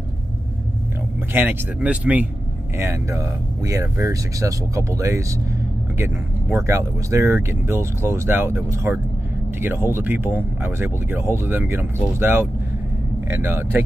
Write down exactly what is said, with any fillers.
you know, mechanics that missed me, and uh, we had a very successful couple days of getting work out that was there, getting bills closed out that was hard to get a hold of people. I was able to get a hold of them, get them closed out, and uh, take